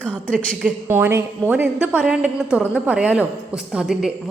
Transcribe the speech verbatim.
കാത്തുരക്ഷിക്ക് മോനെ മോൻ എന്ത് പറയാണ്ടെങ്കിലും തുറന്ന് പറയാലോ. ഉസ്താദിന്റെ